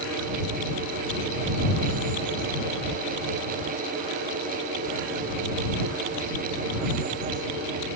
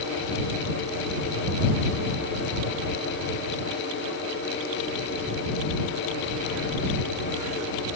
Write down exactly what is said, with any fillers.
(no speech)